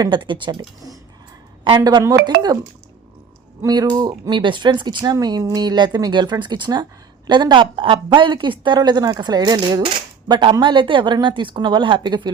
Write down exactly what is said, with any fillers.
Friend అతికించండి. And one more thing, మీరు మీ best ఫ్రెండ్స్కి ఇచ్చినా మీ మీ లేకపోతే మీ గర్ల్ ఫ్రెండ్స్కి ఇచ్చినా లేదంటే అబ్బాయిలకి ఇస్తారో లేదో నాకు అసలు ఐడియా లేదు, బట్ అమ్మాయిలు అయితే ఎవరైనా తీసుకున్న వాళ్ళు హ్యాపీగా ఫీల్